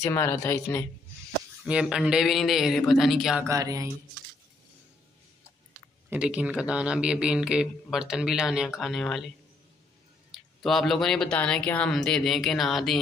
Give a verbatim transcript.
से मारा था इसने। ये अंडे भी नहीं दे रहे, पता नहीं क्या कर रहे हैं ये। ये देखिए इनका दाना भी, अभी इनके बर्तन भी लाने हैं खाने वाले। तो आप लोगों ने बताना है कि हम दे दें कि ना दें।